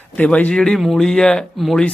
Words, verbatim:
ਤੇ ਬਾਈ ਜੀ ਜਿਹੜੀ ਮੂਲੀ ਹੈ, ਮੂਲੀ